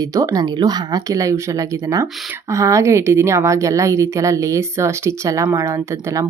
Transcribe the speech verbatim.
ಇತ್ತು. ನಾನು ಎಲ್ಲೂ ಹಾಕಿಲ್ಲ ಯೂಶಲ್ ಆಗಿ ಇದನ್ನು ಹಾಗೆ ಇಟ್ಟಿದ್ದೀನಿ. ಅವಾಗೆಲ್ಲ ಈ ರೀತಿ ಎಲ್ಲ ಲೇಸ್ ಸ್ಟಿಚ್ ಎಲ್ಲ ಮಾಡೋ ಅಂಥದ್ದೆಲ್ಲ